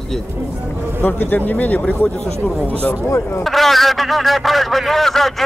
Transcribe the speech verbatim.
День. Только, тем не менее, приходится штурмом выдавать.